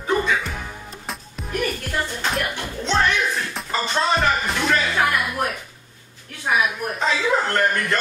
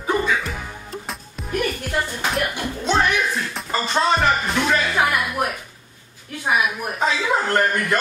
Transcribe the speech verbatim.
Do that. You need to get yourself together. Where is he? I'm trying not to do that. You trying not to what? You trying not to what? Hey, you better let me go.